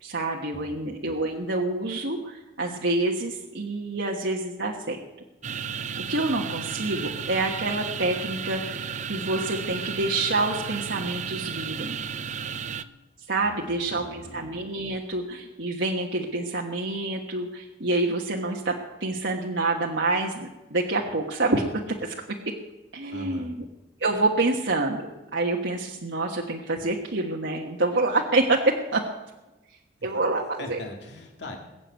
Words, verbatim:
sabe, eu ainda eu ainda uso, às vezes, e às vezes dá certo. O que eu não consigo é aquela técnica que você tem que deixar os pensamentos virem, sabe? Deixar o pensamento e vem aquele pensamento e aí você não está pensando em nada mais daqui a pouco. Sabe o que acontece comigo? Uhum. Eu vou pensando, aí eu penso assim, nossa, eu tenho que fazer aquilo, né? Então vou lá, eu levanto, eu vou lá fazer. Tá.